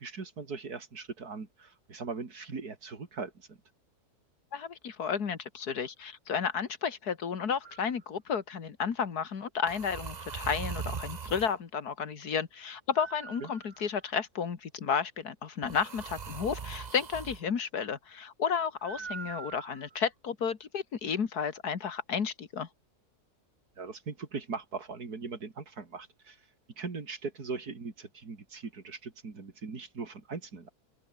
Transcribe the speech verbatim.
Wie stößt man solche ersten Schritte an? Ich sage mal, wenn viele eher zurückhaltend sind. Da habe ich die folgenden Tipps für dich. So eine Ansprechperson oder auch kleine Gruppe kann den Anfang machen und Einladungen verteilen oder auch einen Grillabend dann organisieren. Aber auch ein Okay. unkomplizierter Treffpunkt, wie zum Beispiel ein offener Nachmittag im Hof, senkt dann die Hemmschwelle. Oder auch Aushänge oder auch eine Chatgruppe, die bieten ebenfalls einfache Einstiege. Ja, das klingt wirklich machbar, vor allem wenn jemand den Anfang macht. Wie können denn Städte solche Initiativen gezielt unterstützen, damit sie nicht nur von Einzelnen